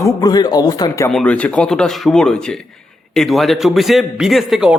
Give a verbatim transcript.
রাহু গ্রহের অবস্থান কেমন রয়েছে, কতটা শুভ রয়েছে। এই দু হাজার চব্বিশে বিদেশ থেকে